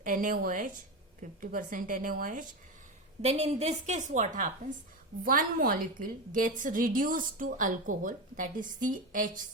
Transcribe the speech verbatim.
N A O H, fifty percent N A O H. Then in this case what happens? One molecule gets reduced to alcohol, that is C H